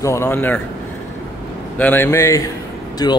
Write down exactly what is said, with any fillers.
going on there, that I may do a